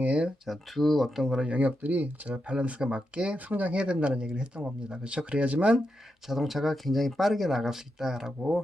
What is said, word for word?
자, 두 어떤 그런 영역들이 저 밸런스가 맞게 성장해야 된다는 얘기를 했던 겁니다. 그렇죠? 그래야지만 자동차가 굉장히 빠르게 나갈 수 있다라고